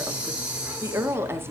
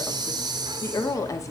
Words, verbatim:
The Earl, as